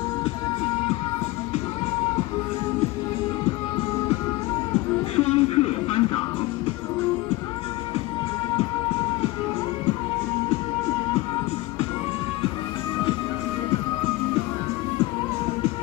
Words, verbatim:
双侧翻掌。